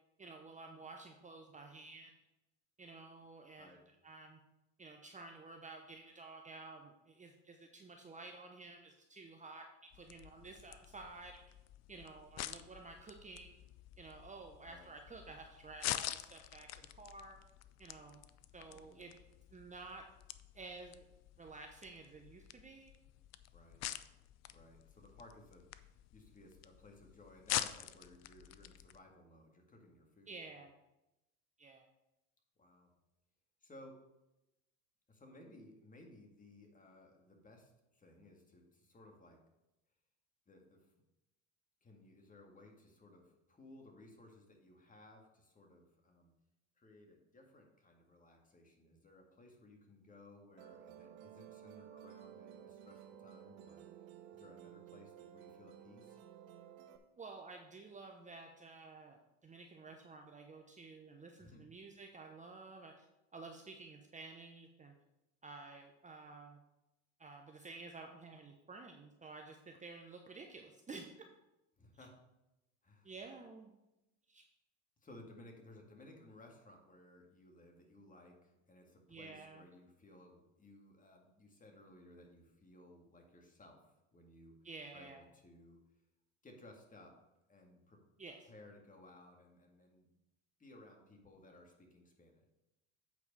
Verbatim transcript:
you know, while I'm washing clothes by hand, you know, and Right. I'm, you know, trying to worry about getting the dog out. Is, is it too much light on him? Is it too hot? Let me put him on this outside, you know, or what, what am I cooking? You know, oh, after I cook, I have to drag all the stuff back to the car, you know, so it's not as relaxing as it used to be. Right, right. So the park is a, used to be a, a place of joy, and now it's like where you're, you're in survival mode. You're cooking your food. Yeah, yeah. Wow. So, so maybe maybe the uh, the best thing is to, to sort of like the, the can you is there a way to sort of pool the resources that you have to sort of um, create a different kind of relaxation? Is there a place where you can go where it isn't centered around a, a stressful time, or is there another place that where you feel at peace? Well, I do love that uh, Dominican restaurant that I go to and listen to the Hmm. music. I love. I, I love speaking in Spanish, and I. Um, uh, but the thing is, I don't have any friends, so I just sit there and look ridiculous. Yeah. So the Dominican, there's a Dominican restaurant where you live that you like, and it's a place where Yeah. you feel you. Uh, you said earlier that you feel like yourself when you are Yeah. able to get dressed up and Yes. prepare to go out and, and, and be around people that are speaking Spanish.